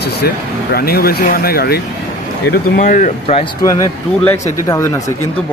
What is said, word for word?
আছে ৰানিংও বেছি হোৱা নাই গাড়ী। এইটো তোমাৰ প্ৰাইচটো এনে টু লাখ এইটি থাউজেণ্ড আছে, কিন্তু